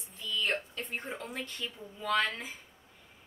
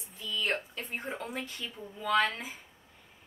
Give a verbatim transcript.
the if you could only keep one